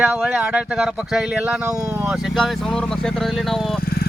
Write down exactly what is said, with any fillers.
ಒಳ್ಳೆ ಆಡಳಿತಗಾರ ಪಕ್ಷ. ಇಲ್ಲಿ ಎಲ್ಲ ನಾವು ಶಿಗ್ಗಾವಿ ಸವಣೂರು ಕ್ಷೇತ್ರದಲ್ಲಿ ನಾವು